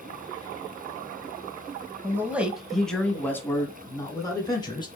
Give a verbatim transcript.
From the lake, he journeyed westward, not without adventures,